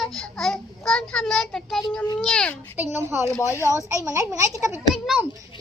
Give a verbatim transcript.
con tham ơi, tao tranh nhom nhảm. Tinh nôm hò là bỏ vô, ai mà ngay mà ngay cái tao bị tinh nôm.